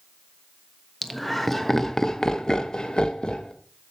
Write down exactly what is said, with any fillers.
(no speech)